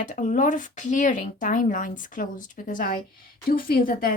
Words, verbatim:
get a lot of clearing timelines closed, because I do feel that there